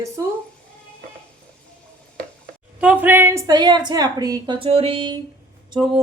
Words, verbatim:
તો ફ્રેન્ડ્સ તૈયાર છે આપણી કચોરી. જોવો